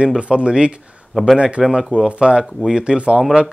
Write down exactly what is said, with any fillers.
بالفضل ليك، ربنا يكرمك ويوفقك ويطيل في عمرك.